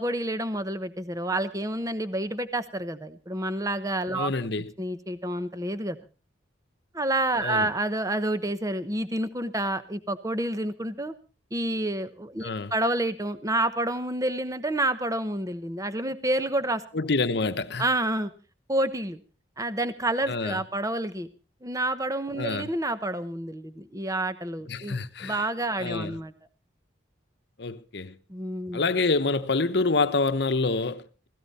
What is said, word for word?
గొడిగిలేయడం మొదలు పెట్టేసారు. వాళ్ళకేముందండి బయట పెట్టేస్తారు గదా! ఇప్పుడు మనలాగా లోపల అవునండి. కూర్చొని చేయటం అంత లేదు గదా! అలా అవును. ఆహ్, అదో అదోటేసారు. ఈ తినుకుంటా, ఈ పకోడీలు తినుకుంటూ, ఈ ఈ ఆ! పడవలేయటం. నా పడవ ముందెళ్ళిందంటే, నా పడవ ముందెళ్ళింది. ఆటిల మీద పేర్లు గూడా రాసుకున్నారు. పోటీలనమాట. ఆ! ఆ! పోటీలు. ఆ! దాని కలర్స్ ఆ ఆ! పడవలకి. నా పడవ ఆ! ముందెళ్ళింది, నా పడవ ముందెళ్ళింది. ఈ ఆటలు ఇవ్ బాగా ఆ! ఆడామనమాట. ఓకే. హ్మ్. అలాగే మన పల్లెటూరు వాతావరణాల్లో